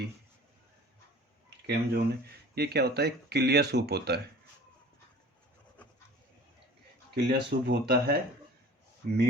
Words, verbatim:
केम zone है, ये क्या होता है, क्लियर सूप होता है, क्लियर सूप होता है।